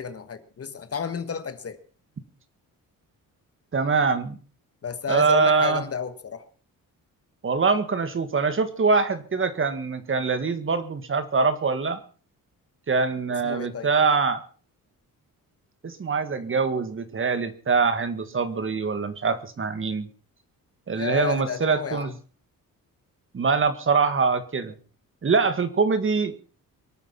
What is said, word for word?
او حاجه، لسه اتعمل منه ثلاث اجزاء. تمام. بس عايز اقول لك حاجه جامده قوي بصراحه. والله ممكن اشوف. انا شفت واحد كده كان كان لذيذ برضو، مش عارف تعرفه ولا لا. كان بتاع طيب. اسمه عايز اتجوز بتهالي، بتاع هند صبري ولا مش عارف اسمها مين، اللي هي ممثله تونس. ما انا بصراحه كده لا في الكوميدي